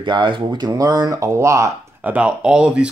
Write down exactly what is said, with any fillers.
guys, where we can learn a lot about all of these